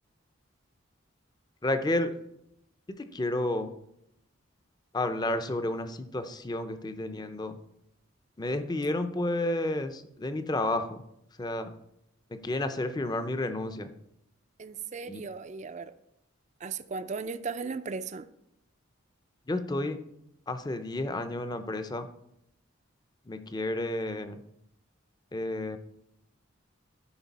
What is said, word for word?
Raquel, yo te quiero hablar sobre una situación que estoy teniendo. Me despidieron pues de mi trabajo, o sea, me quieren hacer firmar mi renuncia. En Y serio, y a ver, ¿hace cuántos años estás en la empresa? yo estoy hace diez años en la empresa, me quiere, eh,